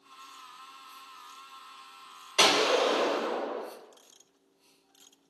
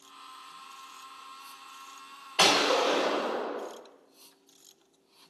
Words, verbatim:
(no speech)